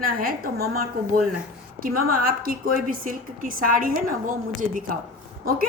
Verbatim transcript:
है तो मम्मा को बोलना है कि मम्मा आपकी कोई भी सिल्क की साड़ी है ना वो मुझे दिखाओ। ओके,